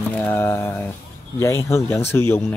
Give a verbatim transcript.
uh, giấy hướng dẫn sử dụng nè.